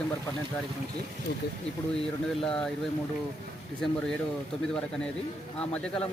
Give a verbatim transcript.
December పన్నెండు తారీఖు నుంచి ఓకే ఇప్పుడు ఈ రెండు వేల ఇరవై మూడు డిసెంబర్ ఏడు తొమ్మిది వరకు అనేది ఆ మధ్యకాలం